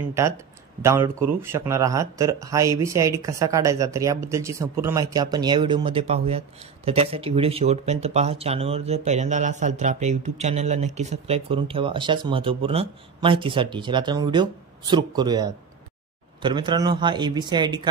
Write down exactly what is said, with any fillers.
मिनिटात डाउनलोड करू शकणार आहात। तर हा एबीसी आयडी कसा काढायचा तर याबद्दलची संपूर्ण माहिती आपण या व्हिडिओमध्ये पाहूयात। तर त्यासाठी व्हिडिओ शेवटपर्यंत पहा। चॅनलवर जर पहिल्यांदा आला असाल तर आपल्या यूट्यूब चॅनलला नक्की सबस्क्राइब करून ठेवा अशाच महत्त्वपूर्ण माहितीसाठी। चला तर मग व्हिडिओ सुरू करूयात। तर मित्रांनो हा एबीसी आयडी